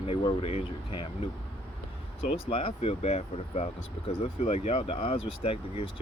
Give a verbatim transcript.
and they were with an injured Cam Newton. So it's like I feel bad for the Falcons because I feel like y'all the odds were stacked against